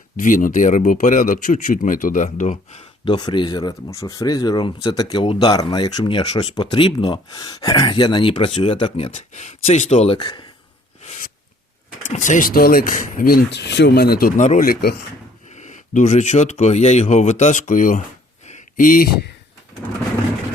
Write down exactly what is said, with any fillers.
двинутий я робив порядок, чуть-чуть ми туди до, до фрезера, тому що з фрезером це таке ударне, якщо мені щось потрібно, я на ній працюю, а так ні. Цей столик, цей столик, він все в мене тут на роликах, дуже чітко, я його витаскую і